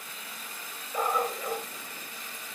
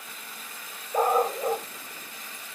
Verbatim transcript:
(no speech)